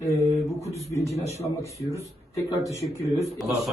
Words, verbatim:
e, bu Kudüs bilinciyle aşılanmak istiyoruz. Tekrar teşekkür ediyoruz. Allah